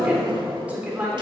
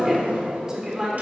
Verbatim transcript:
Took it like